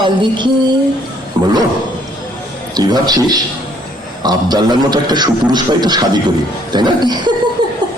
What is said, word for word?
দেখি বললো তুই ভাবছিস আবদাল্লার মতো একটা সুপুরুষ পাই তো শাদি করি, তাই না?